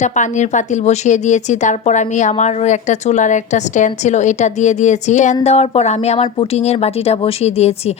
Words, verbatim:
একটা পানির পাতিল বসিয়ে দিয়েছি। তারপর আমি আমার একটা চুলার একটা স্ট্যান্ড ছিল, এটা দিয়ে দিয়েছি। স্ট্যান্ড দেওয়ার পর আমি আমার পুটিংয়ের বাটিটা বসিয়ে দিয়েছি।